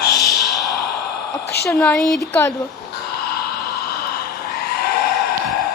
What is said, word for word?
Akışlar nane yedik galiba.